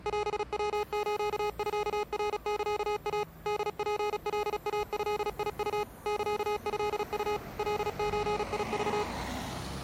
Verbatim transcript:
(no speech)